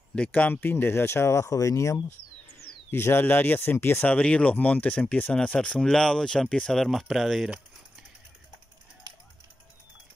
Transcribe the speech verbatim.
de camping, desde allá abajo veníamos, y ya el área se empieza a abrir, los montes empiezan a hacerse a un lado, ya empieza a haber más pradera.